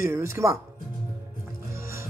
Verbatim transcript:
Cheers, come on.